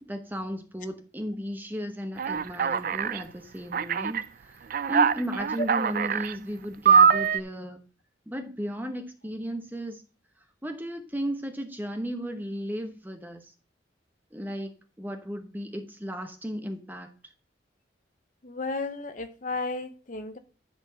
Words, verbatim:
That sounds both ambitious and Use admirable elevators. at the same Repeat. moment. Do And not use imagine the elevators. memories we would gather there. But beyond experiences, what do you think such a journey would leave with us? Like, what would be its lasting impact? Well, if I think